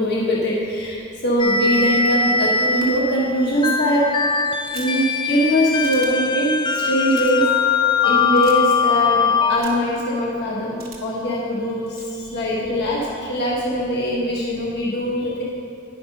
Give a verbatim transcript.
moving with it. So we then come uh, to know conclusions that mm, universe is working in strange ways, in ways that our minds cannot fathom. All we have to do is like relax, relax in a way in which you know we do the